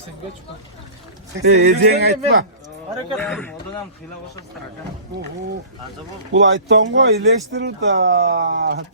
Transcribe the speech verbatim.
Ejen aytma. Oldum film boşastır aka. Oho. Bu ayttan qo'y, ileshtirib